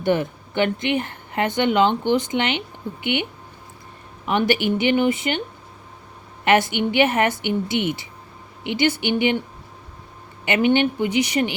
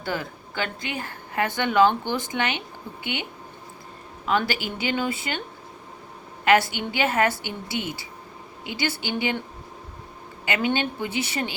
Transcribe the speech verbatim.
The country has a long coastline, okay, on the Indian Ocean, as India has indeed. It is Indian eminent position